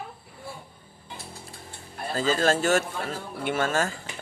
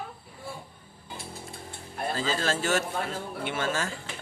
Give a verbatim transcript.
Nah, jadi lanjut gimana